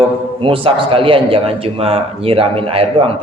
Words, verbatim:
ngusap sekalian, jangan cuma nyiramin air doang.